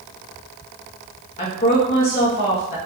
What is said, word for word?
I broke myself off that